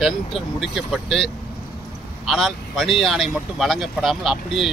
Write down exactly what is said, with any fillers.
tender முடிக்கப்பட்டு ஆனால் பணி ஆணை மட்டும் வழங்கப்படாமல் அப்படியே